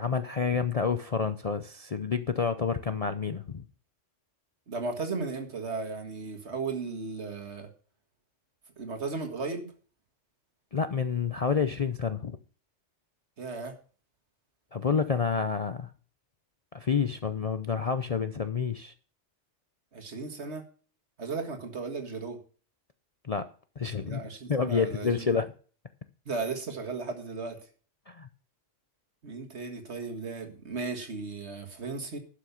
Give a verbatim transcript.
عمل حاجة جامدة أوي في فرنسا، بس البيك بتاعه يعتبر كان مع الميلان. ده معتزل من امتى ده؟ يعني في اول آه، معتزل من قريب؟ لا، من حوالي عشرين سنة. ياه. طب بقول لك أنا، مفيش، ما ما بنرحمش، ما بنسميش. عشرين سنة؟ عايز اقول لك انا كنت اقول لك جيرو. لا لا عشرين ما سنة ده بيعتزلش جيرو. ده. ده لسه شغال لحد دلوقتي. مين تاني طيب؟ لاعب ماشي آه، فرنسي.